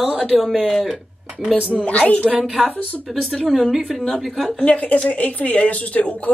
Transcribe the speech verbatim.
Og det var med, med sådan, hvis hun skulle have en kaffe, så bestilte hun jo en ny, fordi den nåede at blive kold. Men jeg, altså, ikke fordi jeg, jeg synes, det er ok.